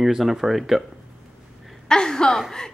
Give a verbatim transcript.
Fingers on it before I go. Oh.